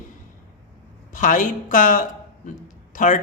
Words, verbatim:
five का third